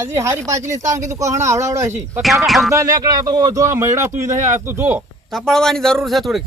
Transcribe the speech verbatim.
હાજરી હારી પાછલી સામ કીધું કહણા આવડાવડા છે પણ કાકા આવડા નીકળ્યા તો જો મૈડા તું નહીં આ તો જો તપાડવાની જરૂર છે થોડીક